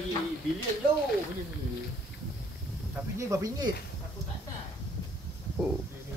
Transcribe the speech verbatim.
Bilion tu punya ni. Tapi ni berapa ringgit? Satu tak tak. Oh.